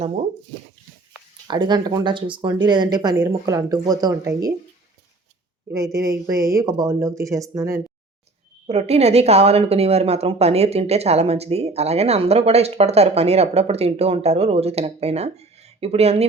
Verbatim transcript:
అడుగంటకుండా చూసుకోండి, లేదంటే పన్నీర్ ముక్కలు అంటుకుపోతూ ఉంటాయి. ఇవైతే వేగిపోయాయి, ఒక బౌల్లోకి తీసేస్తున్నాను. ప్రోటీన్ అది కావాలనుకునే వారు మాత్రం పన్నీర్ తింటే చాలా మంచిది. అలాగని అందరూ కూడా ఇష్టపడతారు పన్నీర్, అప్పుడప్పుడు తింటూ ఉంటారు, రోజు తినకపోయినా. ఇప్పుడు అన్నీ